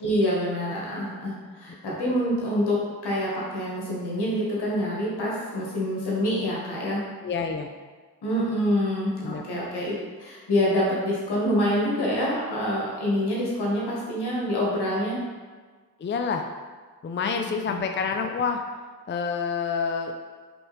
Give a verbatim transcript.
Iya bener, heeh heeh. Tapi munt untuk kayak pakaian musim dingin gitu kan nyari pas musim semi ya, Kak, ya? Iya iya. Mhm, Bener. oke oke it biar dapet diskon lumayan juga ya, eee, ininya diskonnya pastinya diobralnya? Iya lah, lumayan sih sampai kadang-kadang wah, eee